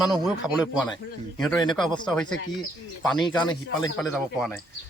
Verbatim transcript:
মানুহ হৈও খাবলৈ পোৱা নাই। সিহঁতৰ এনেকুৱা অৱস্থা হৈছে কি পানীৰ কাৰণে সিফালে সিফালে যাব পৰা নাই।